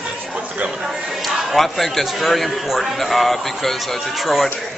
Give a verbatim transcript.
with the governor. Well, I think that's very important uh, because uh, Detroit